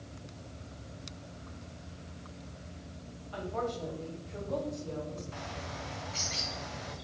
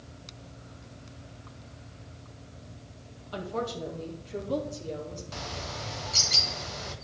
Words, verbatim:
Unfortunately, Travoltio was